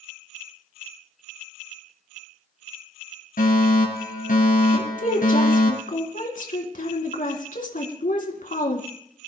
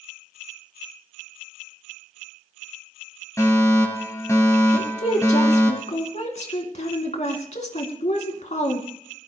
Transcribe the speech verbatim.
It did, Jasper. Go right straight down in the grass, just like yours and Polly.